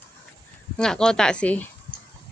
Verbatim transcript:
Nggak kota sih.